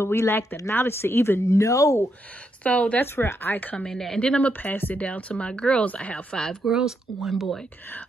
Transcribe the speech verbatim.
We lack the knowledge to even know. So that's where I come in at. And then I'm going to pass it down to my girls. I have five girls, one boy.